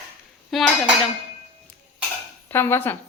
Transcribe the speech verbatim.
હું આવશે મેડમ ઠામ વાસણ